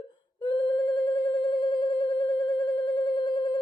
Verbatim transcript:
(no speech)